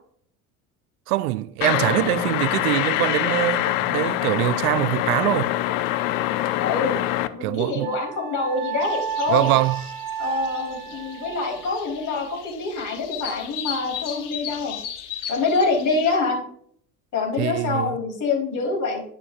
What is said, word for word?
Không, mình em chả biết đấy phim về cái gì liên quan đến ờ, đấy kiểu điều tra một vụ án rồi. Ừ, Kiểu ký hiệu bộ. quảng không đầu gì đấy Vâng thôi. vâng. ờ, với lại có hình như là có phim Lý Hải nữa thì phải, nhưng mà thôi không đi đâu. Rồi mấy đứa định đi á hả? Rồi mấy đứa sao Thì mà siêng dữ vậy?